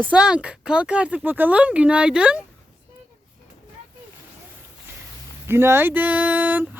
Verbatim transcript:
Sank, kalk artık bakalım. Günaydın. Günaydın.